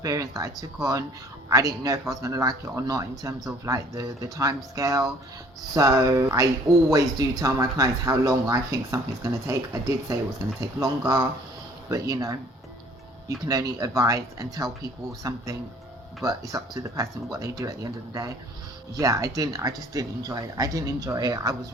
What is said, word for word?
experience that I took on, I didn't know if I was going to like it or not in terms of like the the time scale. So I always do tell my clients how long I think something's going to take. I did say it was going to take longer, but you know, you can only advise and tell people something, but it's up to the person what they do at the end of the day. Yeah, I didn't I just didn't enjoy it. I didn't enjoy it. I was